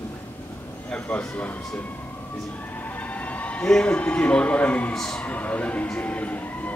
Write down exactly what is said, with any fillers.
How close to one hundred percent is he? Yeah, again, I, I don't think he's, you know, I don't think he's ever, you know,